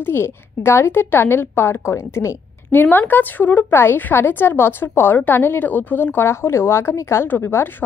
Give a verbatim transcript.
দিয়ে গাড়িতে টানেল পার করেন তিনি। নির্মাণ কাজ শুরুর প্রায় সাড়ে চার বছর পর টানেলের উদ্বোধন করা হলেও আগামীকাল রবিবার